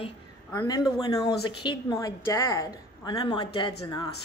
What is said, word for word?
I remember when I was a kid, my dad, I know my dad's an ass